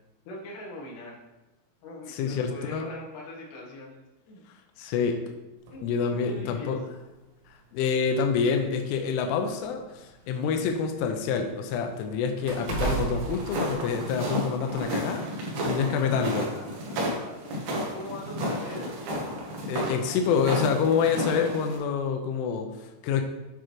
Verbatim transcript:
No quiero rebobinar. Sí, Me podría ahorrar cierto. un par de situaciones. Sí, yo ¿Tú qué también, eliges? tampoco. Eh, también, es que en la pausa es muy circunstancial. O sea, tendrías que apretar el botón justo cuando te estás a punto de mandarte una cagada. Tendrías que apretarlo. ¿Cómo vas a saber? Eh, eh, sí, pues, o sea, ¿cómo vayas a saber cuando, como, creo,